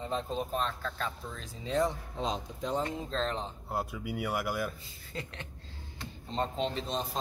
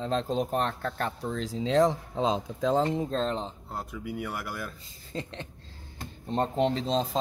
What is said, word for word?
Aí vai colocar uma K quatorze nela. Olha lá, tá até lá no lugar lá. Olha lá a turbininha lá, galera. Uma Kombi de uma